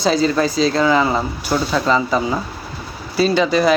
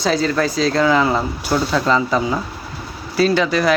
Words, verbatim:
সাইজের পাইছি এই কারণে আনলাম, ছোট থাকলে আনতাম না। তিনটাতে